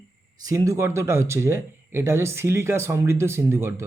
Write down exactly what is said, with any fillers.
সিন্ধুকর্দটা হচ্ছে যে এটা হচ্ছে সিলিকা সমৃদ্ধ সিন্ধুকর্দ।